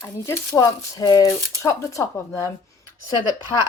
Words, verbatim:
and you just want to chop the top of them so that part